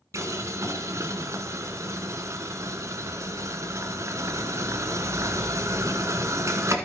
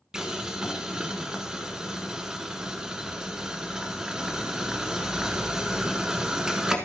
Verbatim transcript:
(no speech)